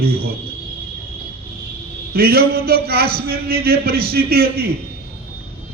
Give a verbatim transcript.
ત્રીજો મુદ્દો કાશ્મીરની જે પરિસ્થિતિ હતી